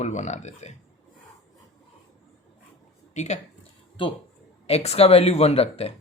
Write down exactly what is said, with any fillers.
बना देते हैं, ठीक है। तो x का वैल्यू वन रखते हैं,